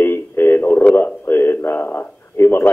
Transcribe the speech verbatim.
ururada human